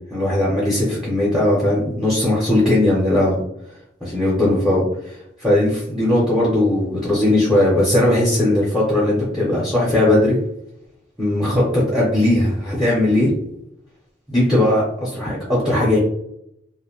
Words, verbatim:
الواحد عمال يسف في كمية قهوة، فاهم، نص محصول كينيا من القهوة عشان يفضل مفوق. فدي دي نقطة برضو بترضيني شوية، بس أنا بحس إن الفترة اللي أنت بتبقى صاحي فيها بدري، مخطط قبليها هتعمل إيه، دي بتبقى أسرع حاجة، أكتر حاجة